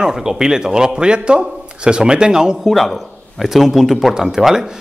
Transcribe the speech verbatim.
recopile todos los proyectos, se someten a un jurado. Este es un punto importante, ¿vale?